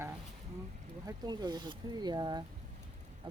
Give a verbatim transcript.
어, 이거 활동적에서 틀려.